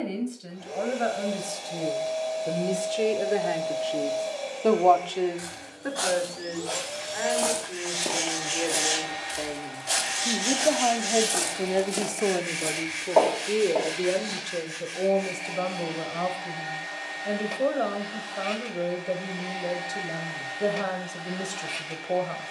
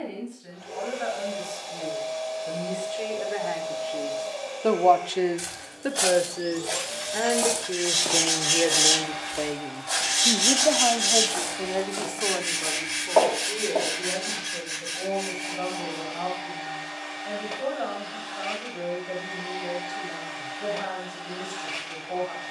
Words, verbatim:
An instant, Oliver understood the mystery of the handkerchiefs, the watches, the purses, and the curious things he had learned of paying. He hid behind hedges whenever he saw anybody, for fear of the undertaker or Mister Bumble were after him, and before long he found the road that he knew led to London, the hands of the mistress of the poorhouse.